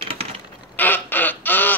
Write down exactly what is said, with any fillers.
(no speech)